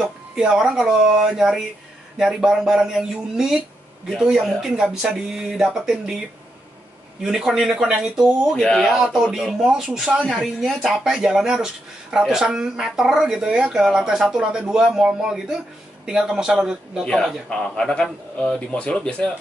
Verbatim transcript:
untuk ya orang kalau nyari nyari barang-barang yang unik gitu, ya, yang ya. mungkin nggak bisa didapetin di unicorn-unicorn yang itu gitu ya, ya atau betul, di betul. mall susah nyarinya, capek jalannya harus ratusan ya. meter gitu ya ke lantai satu, lantai dua, mall-mall gitu, tinggal ke mosello dot com ya, aja. Uh, karena kan uh, di Mosello biasanya